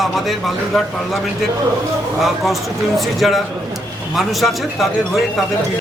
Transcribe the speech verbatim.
আমাদের বালুরঘাট পার্লামেন্টের কনস্টিটিউয়েন্সি যারা মানুষ আছে তাদের হয়ে তাদের